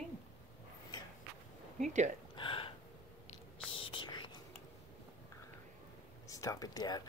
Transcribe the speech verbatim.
You do it. Stop it, Dad.